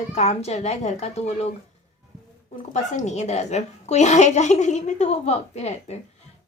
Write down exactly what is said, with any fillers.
काम चल रहा है घर का, तो वो लोग उनको पसंद नहीं है दरअसल, कोई आए जाए गली में तो वो भौंकते रहते हैं।